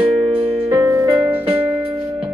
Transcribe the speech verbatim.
(no speech)